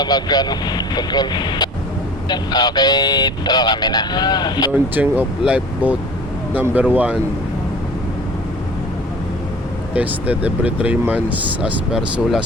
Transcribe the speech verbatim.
Mag ano, control. Okay, tara kami na. Launching of lifeboat number one. Tested every three months as per S O L A